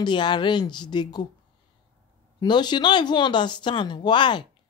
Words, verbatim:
dey arrange dey go. No, she no even understand why